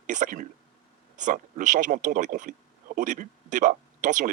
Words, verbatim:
et s'accumulent. cinq. Le changement de ton dans les conflits. Au début, débat, tension légère.